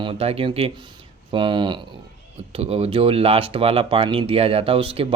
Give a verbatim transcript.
होता है, क्योंकि जो लास्ट वाला पानी दिया जाता है उसके